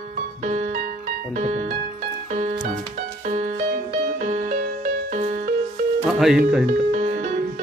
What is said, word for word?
हाँ हाँ इनका इनका